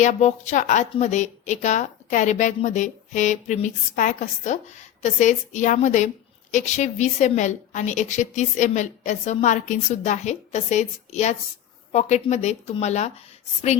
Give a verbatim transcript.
या बॉक्सच्या आतमध्ये एका कॅरी बॅगमध्ये हे प्रीमिक्स पॅक असतं. तसेच यामध्ये एकशे वीस एम एल आणि एकशे तीस एम एल याचं मार्किंग सुद्धा आहे. तसेच याच पॉकेटमध्ये तुम्हाला स्प्रिंग